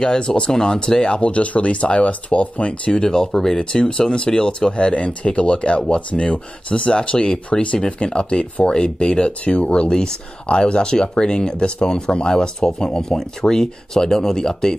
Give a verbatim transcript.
Guys, what's going on? Today Apple just released i O S twelve point two Developer Beta two. So in this video, let's go ahead and take a look at what's new. So this is actually a pretty significant update for a Beta two release. I was actually upgrading this phone from i O S twelve point one point three, so I don't know the update